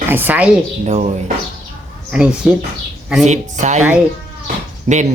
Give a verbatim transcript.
ไอ้ไซโดยอันนี้ซิดอันนี้ไซเด่น